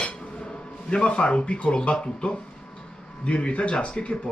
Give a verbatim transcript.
Andiamo a fare un piccolo battuto di un'unità giasche che poi